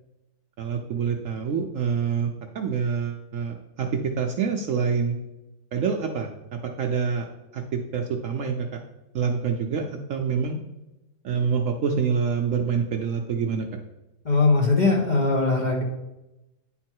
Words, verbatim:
Kalau aku boleh tahu, eee, Kakak eee, aktivitasnya selain padel apa? Apakah ada aktivitas utama yang Kakak lakukan juga atau memang, eee, memang fokus hanya bermain padel atau gimana, Kak? Oh, maksudnya, eee, olahraga